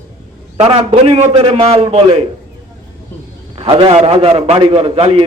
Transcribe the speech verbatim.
তারা গনিমতের মাল বলে, হাজার হাজার বাড়িঘর জ্বালিয়ে